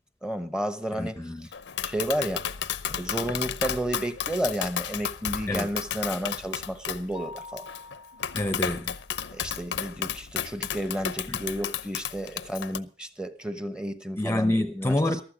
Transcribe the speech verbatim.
Tamam mı? Bazıları Hı hani hı. şey var ya, zorunluluktan dolayı bekliyorlar yani emekliliği Evet. gelmesine rağmen çalışmak zorunda oluyorlar falan. Evet, evet. E işte ne diyor ki işte çocuk evlenecek diyor, yok diyor işte efendim işte çocuğun eğitimi falan, Yani tam olarak üniversitesi